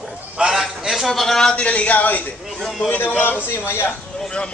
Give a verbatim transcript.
Para, eso es para que no la tire ligado, ¿oíste? ¿Viste cómo la pusimos allá?